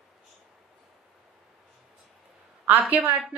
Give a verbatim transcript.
आपके पार्टनर